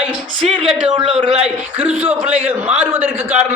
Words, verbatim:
சீர்கேட்டு உள்ளவர்களாய் கிறிஸ்துவ பிள்ளைகள் மாறுவதற்கு காரணம்